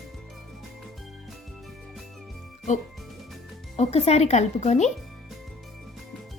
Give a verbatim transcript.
ఒక్కసారి కలుపుకొని